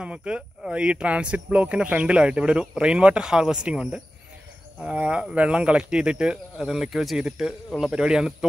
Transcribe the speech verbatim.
നമുക്ക് ഈ ട്രാൻസിറ്റ് ബ്ലോക്കിൻ്റെ ഫ്രണ്ടിലായിട്ട് ഇവിടെ ഒരു റെയിൻ വാട്ടർ ഹാർവെസ്റ്റിംഗ് ഉണ്ട്. വെള്ളം കളക്ട് ചെയ്തിട്ട് അതെന്തൊക്കെയോ ചെയ്തിട്ട് ഉള്ള പരിപാടിയാണ്.